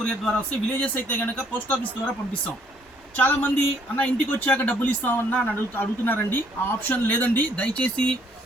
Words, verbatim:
Courier ద్వారా వస్తే, villages అయితే కనుక పోస్ట్ ఆఫీస్ ద్వారా పంపిస్తాం. చాలామంది అన్న ఇంటికి వచ్చాక డబ్బులు ఇస్తామన్నా అని అడుగు అడుగుతున్నారండి. ఆ ఆప్షన్ లేదండి. దయచేసి